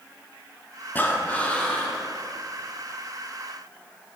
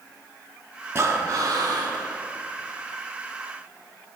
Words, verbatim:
(no speech)